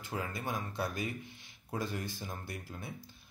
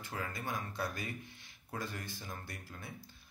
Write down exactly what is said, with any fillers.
చూడండి, మనం కర్రీ కూడా చూపిస్తున్నాం దీంట్లోనే.